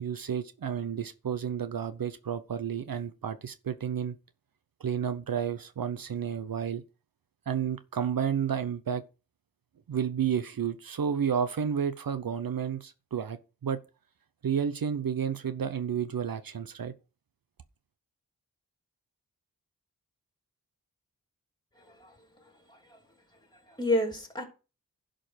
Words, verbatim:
usage, I mean disposing the garbage properly and participating in cleanup drives once in a while and combine the impact will be a huge. So we often wait for governments to act, but real change begins with the individual actions, right? Yes,